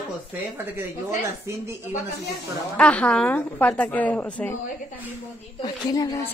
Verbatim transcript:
José, falta que de yo, la Cindy y una suscriptora más. Ajá, falta que de José. No, es que están bien bonitos. ¿A quién le hablas?